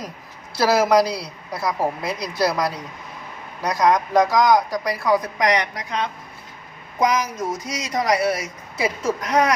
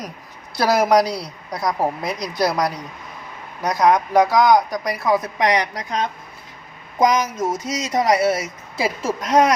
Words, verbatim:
เยอรมนีนะครับผม Made in Germany นะครับแล้วก็จะเป็นขอบสิบแปดนะครับกว้างอยู่ที่เท่าไหร่เอ่ย เจ็ดจุดห้า